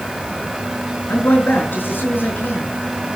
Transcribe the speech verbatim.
I'm going back just as soon as I can.